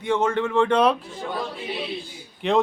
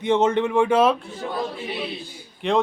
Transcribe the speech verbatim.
কি গোল টেবিল বৈঠক? কেউ